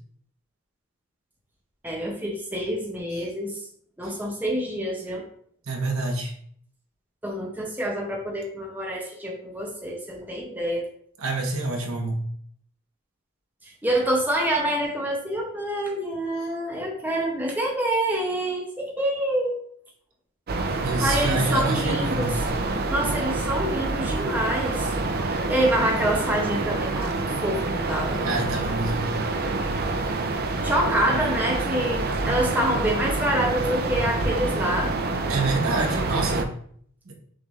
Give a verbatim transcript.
É, meu filho, seis meses, não são seis dias, viu? É verdade. Tô muito ansiosa para poder comemorar esse dia com você, você não tem ideia. Ai, vai ser ótimo, amor. E eu tô sonhando ainda com meu Silvânia, eu quero meus bebês. Ai, Esse eles sonho é são daqui. lindos. Nossa, eles são lindos demais. E aí, mas aquela fadinha também tá muito fofa e tal. Ah, tá mesmo. Chocada, né, que elas estavam bem mais baratas do que aqueles lá. É verdade. Nossa,